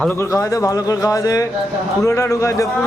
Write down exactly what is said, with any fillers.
ভালো করে খাওয়া দে, ভালো করে খাওয়া দে, পুরোটা ঢুকাই দে।